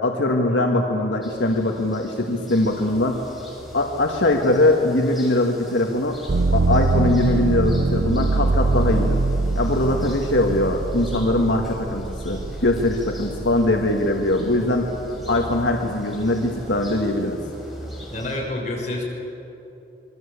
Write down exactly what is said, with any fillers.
Atıyorum RAM bakımından, işlemci bakımından, işletim sistemi bakımından A aşağı yukarı yirmi bin liralık bir telefonu iPhone'un yirmi bin liralık bir telefonundan kat kat daha iyi. Ya burada da tabii şey oluyor, insanların marka takıntısı, gösteriş takıntısı falan devreye girebiliyor. Bu yüzden iPhone herkesin gözünde bir tık daha önde diyebiliriz. Yani evet, o gösteriş